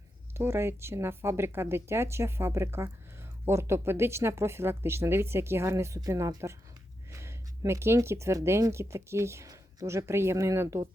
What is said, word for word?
Туреччина, фабрика дитяча, фабрика ортопедична, профілактична. Дивіться, який гарний супінатор. М'якенький, тверденький такий, дуже приємний на дотик.